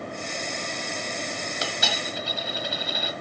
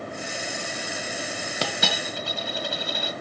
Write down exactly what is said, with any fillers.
(no speech)